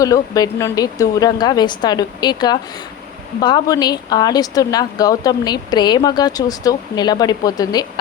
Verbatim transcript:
Bed నుండి దూరంగా వేస్తాడు. ఇక బాబుని ఆడిస్తున్న గౌతమ్ని ప్రేమగా చూస్తూ నిలబడిపోతుంది.